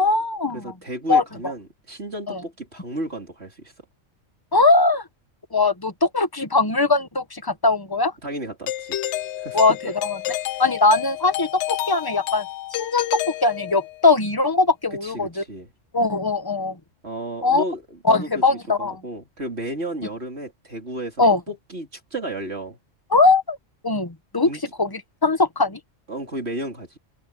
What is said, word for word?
그래서 대구에 와, 대박. 가면 신전 응. 떡볶이 박물관도 갈 수 있어. 와, 너 떡볶이 박물관도 혹시 갔다 온 거야? 당연히 갔다 왔지. 와, 대단한데? 아니, 나는 사실 떡볶이 하면 약간 신전 떡볶이 아니면 엽떡 이런 거밖에 그치, 모르거든. 그치. 어, 어, 어. 어, 어? 뭐 와, 나도 그거 되게 대박이다. 좋아하고 그리고 매년 응. 여름에 대구에서 어, 떡볶이 축제가 열려. 어, 너 혹시 인기, 거기 참석하니? 어, 거의 매년 가지.